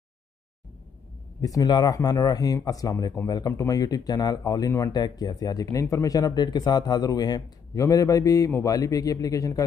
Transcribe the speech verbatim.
बिस्मिल्लाहिर्रहमानिर्रहीम, अस्सलाम वालेकुम। Welcome to my YouTube channel all in one take. कैसे आज एक नई इन्फॉर्मेशन अपडेट के साथ हाज़िर हुए हैं। जो मेरे भाई भी मोबाइल पे की एप्लीकेशन का